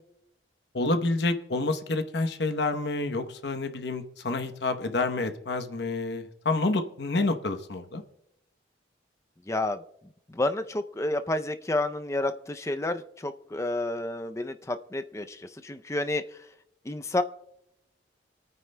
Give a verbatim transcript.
Olabilecek, olması gereken şeyler mi yoksa ne bileyim sana hitap eder mi etmez mi? Tam nodu ne noktadasın orada? Ya, bana çok, eee, yapay zekânın yarattığı şeyler çok, eee, beni tatmin etmiyor açıkçası. Çünkü, hani, insan